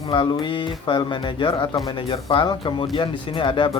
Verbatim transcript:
melalui file manager atau manager file. Kemudian di sini ada